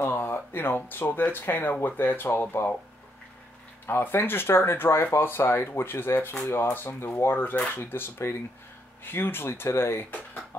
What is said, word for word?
Uh, you know, so that's kind of what that's all about. Uh, things are starting to dry up outside, which is absolutely awesome. The water is actually dissipating hugely today.